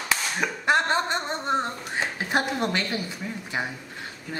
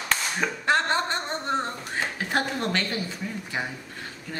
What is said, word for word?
I talked about making friends, guys.